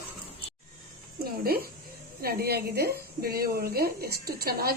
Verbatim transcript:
ನೋಡಿ ರೆಡಿ ಆಗಿದೆ ಬಿಳಿ ಹೋಳಿಗೆ. ಎಷ್ಟು ಚೆನ್ನಾಗಿ